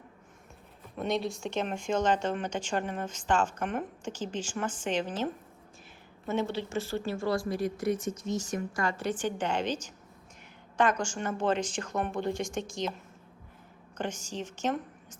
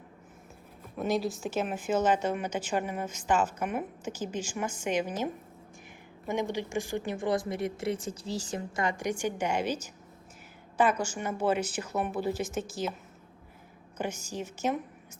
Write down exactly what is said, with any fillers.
Вони йдуть з такими фіолетовими та чорними вставками, такі більш масивні. Вони будуть присутні в розмірі тридцять вісім та тридцять дев'ять. Також в наборі з чехлом будуть ось такі кросівки з